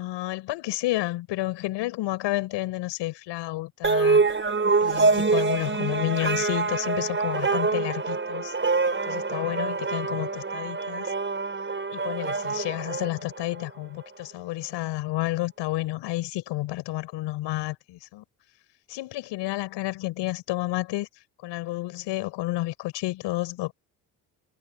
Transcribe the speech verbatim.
Ah, el pan que sea, pero en general como acá ven, te venden, no sé, flauta, eh, tipo algunos como miñoncitos, siempre son como bastante larguitos, entonces está bueno y te quedan como tostaditas. Y ponele, si llegas a hacer las tostaditas como un poquito saborizadas o algo, está bueno. Ahí sí como para tomar con unos mates o... Siempre en general acá en Argentina se toma mates con algo dulce o con unos bizcochitos o